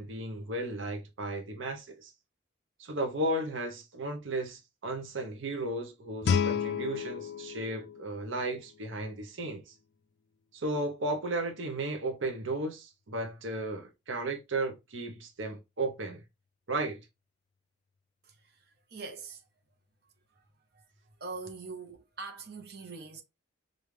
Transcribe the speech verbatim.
being well liked by the masses. So the world has countless unsung heroes whose contributions shape uh, lives behind the scenes. So popularity may open doors, but uh, character keeps them open, right? Yes, uh, you absolutely raised.